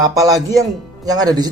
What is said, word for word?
Apalagi yang yang ada di situ